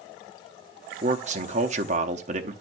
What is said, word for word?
works in culture bottles, but it